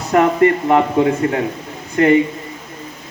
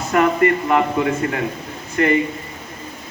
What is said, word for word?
আশাতীত লাভ করেছিলেন সেই